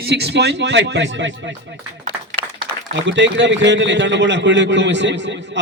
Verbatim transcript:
six point five percent. আগতে কিটা বিষয়তে লেটাৰ নম্বৰ আখৰলৈ কম হৈছে